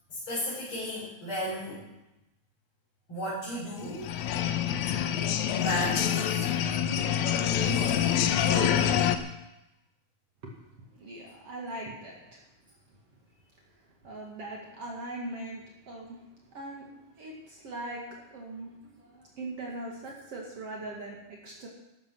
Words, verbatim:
specifically when what you do matches who you are. Yeah, I like that. Uh, that alignment, um, and it's like um, internal success rather than external.